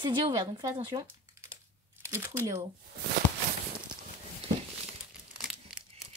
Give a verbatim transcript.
C'est déjà ouvert, donc fais attention. Le trou il est haut.